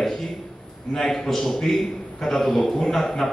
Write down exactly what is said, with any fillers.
έχει να εκπροσωπεί κατά το δοκούν, να, να